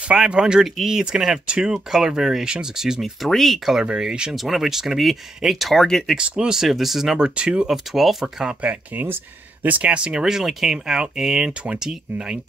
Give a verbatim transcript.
five hundred E, it's going to have two color variations, excuse me, three color variations, one of which is going to be a Target exclusive. This is number two of twelve for Compact Kings. This casting originally came out in twenty nineteen.